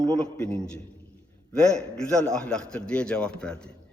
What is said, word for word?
sorumluluk bilinci ve güzel ahlaktır diye cevap verdi.